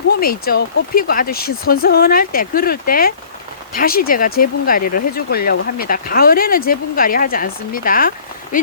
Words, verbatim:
봄에 있죠. 꽃 피고 아주 선선할 때, 그럴 때 다시 제가 재분갈이를 해주려고 합니다. 가을에는 재분갈이 하지 않습니다.